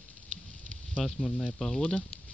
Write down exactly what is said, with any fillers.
Пасмурная погода.